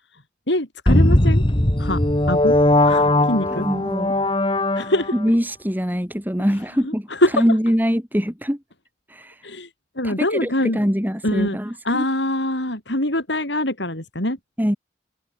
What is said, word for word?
え、疲れません？は顎？筋肉？もう、無意識じゃないけど、なんかもう感じないっていうか。でも、食べてるってガム噛ん感じがするかうん、らですかね。ああ、噛み応えがあるからですかね。はい。